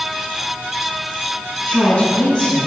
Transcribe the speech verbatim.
Try to reach him.